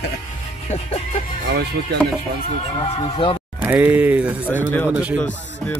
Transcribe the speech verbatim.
Aber ich würde gerne den Schwanz nutzen. Hey, das ist einfach nur wunderschön.